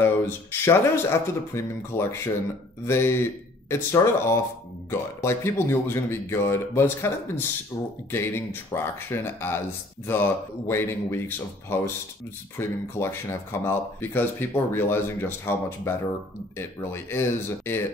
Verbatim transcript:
Shadows. Shadows after the premium collection, they... It started off good. Like, people knew it was going to be good, but it's kind of been gaining traction as the waiting weeks of post-premium collection have come up, because people are realizing just how much better it really is. It